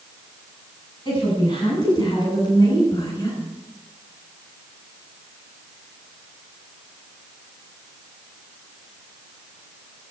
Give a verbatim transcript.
It would be handy to have a little maid by you.